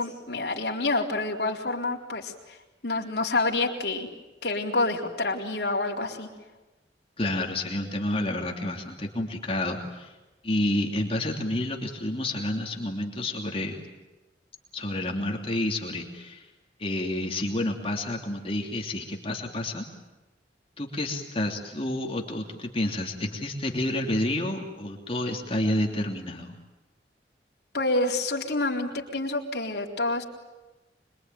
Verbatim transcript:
me daría miedo, pero de igual forma, pues no, no sabría que, que vengo de otra vida o algo así. Claro, sería un tema, la verdad, que bastante complicado. Y en base también a lo que estuvimos hablando hace un momento sobre, sobre la muerte y sobre eh, si, bueno, pasa, como te dije, si es que pasa, pasa. ¿Tú qué estás, tú o, tú o tú qué piensas? ¿Existe el libre albedrío o todo está ya determinado? Pues últimamente pienso que todo